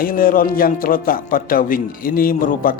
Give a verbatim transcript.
Aileron yang terletak pada wing ini merupakan